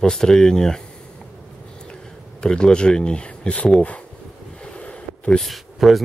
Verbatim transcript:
построение предложений и слов. То есть